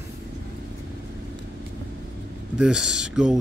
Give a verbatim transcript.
this goes